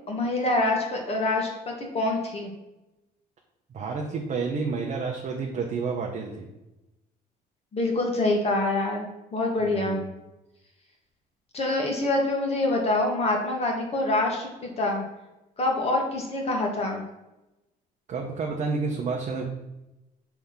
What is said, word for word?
महिला राष्ट्र राष्ट्रपति कौन थी? भारत की पहली महिला राष्ट्रपति प्रतिभा पाटिल थी। बिल्कुल सही कहा यार, बहुत बढ़िया। हम्म। चलो इसी बात पे मुझे ये बताओ, महात्मा गांधी को राष्ट्रपिता कब और किसने कहा था? कब का बताने के, सुभाष चंद्र